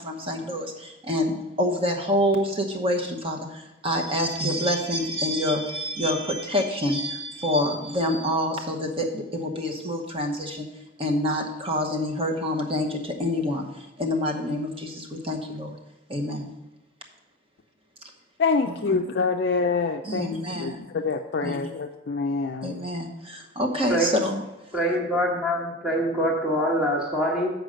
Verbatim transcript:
from Saint Louis. And over that whole situation, Father, I ask your blessings and your your protection for them all, so that it will be a smooth transition and not cause any hurt, harm, or danger to anyone. In the mighty name of Jesus, we thank you, Lord. Amen. Thank you for that. Thank Amen. you for that prayer. Yes, ma'am. Amen. Okay, praise, so praise God, ma'am. Praise God to all. Uh, sorry.